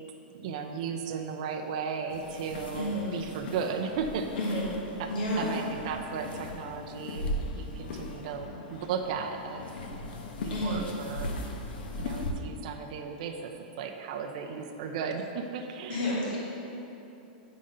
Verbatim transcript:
you know, used in the right way to be for good. Yeah. And I think that's what technology you continue to look at and be more for, you know, it's used on a daily basis. It's like, how is it used for good?